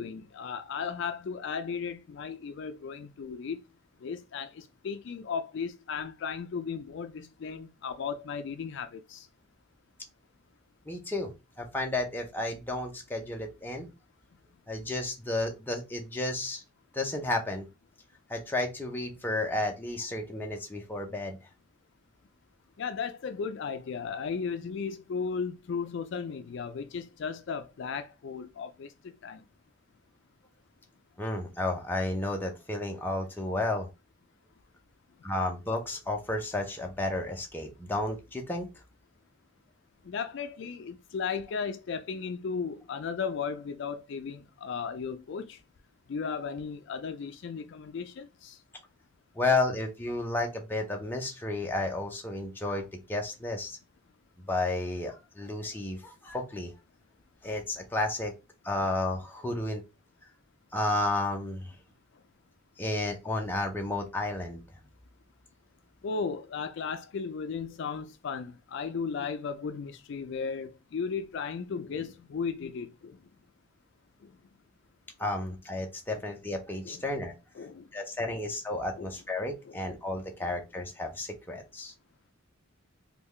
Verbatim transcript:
doing. Uh, I'll have to add it my ever growing to read list. And speaking of list, I'm trying to be more disciplined about my reading habits. Me too. I find that if I don't schedule it in, I just the, the it just doesn't happen. I try to read for at least thirty minutes before bed. Yeah, that's a good idea. I usually scroll through social media, which is just a black hole of wasted time. Mm, oh, I know that feeling all too well. Uh, books offer such a better escape, don't you think? Definitely, it's like uh, stepping into another world without leaving uh, your coach. Do you have any other recent recommendations? Well, if you like a bit of mystery, I also enjoyed The Guest List by Lucy Folkley. It's a classic uh, hoodwink um, in, on a remote island. Oh, a classical version sounds fun. I do like a good mystery where you're trying to guess who it did it. Um, it's definitely a page turner. The setting is so atmospheric, and all the characters have secrets.